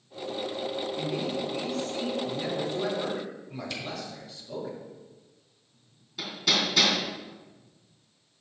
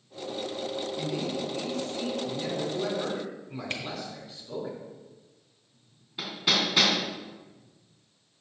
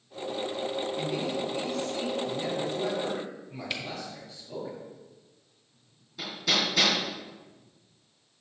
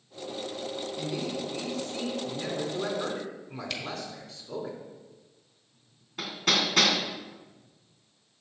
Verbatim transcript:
Maybe speak never to a bird, much less try to spoken.